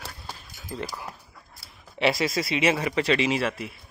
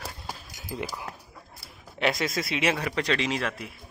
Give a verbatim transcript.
ये देखो, ऐसे ऐसे सीढ़ियाँ घर पे चढ़ी नहीं जाती।